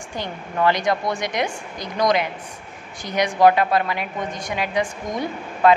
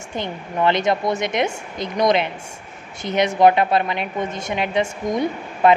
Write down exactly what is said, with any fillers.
thing. Knowledge opposite is ignorance. She has got a permanent position at the school.